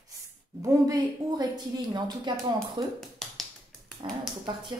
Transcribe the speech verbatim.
bombé ou rectiligne, mais en tout cas pas en creux. Il hein, faut partir